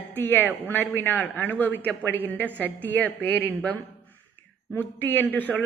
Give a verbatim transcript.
சத்திய உணர்வினால் அனுபவிக்கப்படுகின்ற சத்திய பேரின்பம் முத்தி என்று சொல்ல